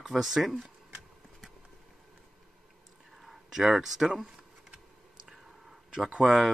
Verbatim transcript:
Vaksin, Jarrett Stidham, Jaquez